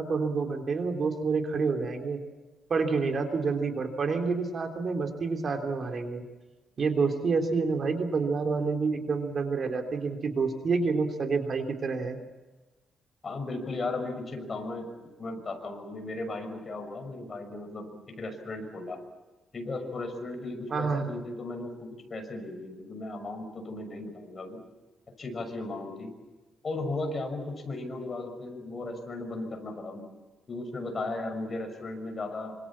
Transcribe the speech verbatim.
पढ़ूं दो घंटे में तो दोस्त मेरे खड़े हो जाएंगे, पढ़ क्यों नहीं रहा तू, जल्दी पढ़, पढ़ेंगे भी साथ में, मस्ती भी साथ में मारेंगे। ये दोस्ती ऐसी है ना भाई कि परिवार वाले भी एकदम दंग रह जाते हैं कि इनकी दोस्ती है कि ये लोग सगे भाई की तरह है। हाँ बिल्कुल यार, अभी पीछे बताऊँ मैं मैं बताता हूँ। अभी मेरे भाई में क्या हुआ, मेरे भाई ने मतलब एक रेस्टोरेंट खोला। ठीक है, उसको रेस्टोरेंट के लिए कुछ हाँ पैसे चाहिए हाँ। थे, तो मैंने उसको कुछ पैसे दे दिए, क्योंकि मैं अमाउंट तो तुम्हें नहीं बताऊंगा अभी। अच्छी खासी अमाउंट थी। और हुआ क्या, वो कुछ महीनों के बाद उसने वो रेस्टोरेंट बंद करना पड़ा, क्योंकि उसने बताया यार मुझे रेस्टोरेंट में ज़्यादा